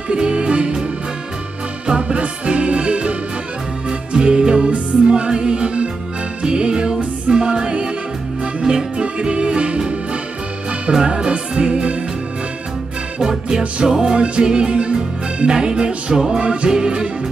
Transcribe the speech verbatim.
Крили paprasti tie jausmai, tie jausmai netikri, prarasti. O tie žodžiai, meilės žodžiai